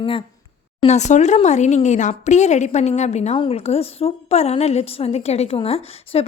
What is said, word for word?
நான் சொல்கிற மாதிரி நீங்கள் இதை அப்படியே ரெடி பண்ணிங்க அப்படின்னா உங்களுக்கு சூப்பரான லிப்ஸ் வந்து கிடைக்குங்க. ஸோ